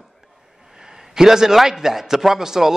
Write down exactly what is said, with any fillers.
He doesn't like that. The Prophet ﷺ